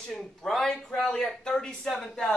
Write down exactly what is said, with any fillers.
Brian Crowley at thirty-seven thousand.